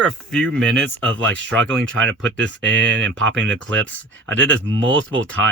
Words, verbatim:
A few minutes of like struggling trying to put this in and popping the clips. I did this multiple times.